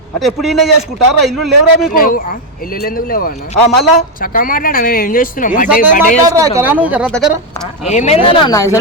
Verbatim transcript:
అంటే ఎప్పుడు ఈయన చేసుకుంటారా? ఇల్లు లేవురా మీకు? ఇల్లు ఎందుకు లేవా? మళ్ళా చక్కగా మాట్లాడా, మేము ఏం చేస్తున్నాం? దగ్గర